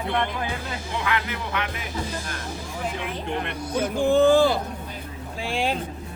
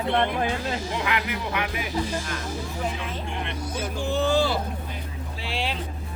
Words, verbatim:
โมพันเลยโมพันเลยสวยไหมคุณครูเต็ง